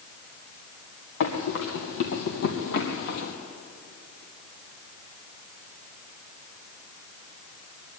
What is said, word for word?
(no speech)